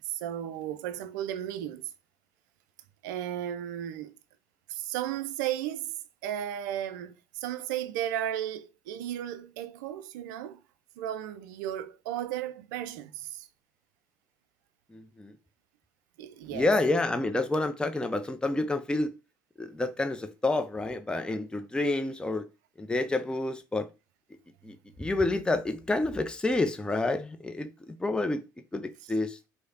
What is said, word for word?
So, for example, the mediums. Um, some says um, some say there are l- little echoes, you know, from your other versions. Hmm. Y- Yeah, Yes. yeah. I mean, that's what I'm talking about. Sometimes you can feel that kind of stuff, right? But in your dreams or in deja vus, but y- y- y- you believe that it kind of exists, right? It, it probably it could exist.